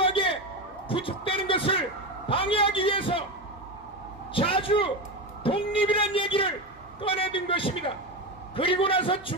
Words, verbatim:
부축되는 것을 방해하기 위해서 자주 독립이라는 얘기를 꺼내든 것입니다. 그리고 나서